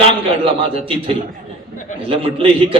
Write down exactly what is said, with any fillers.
दान काढला माझा तिथे. म्हटलं ही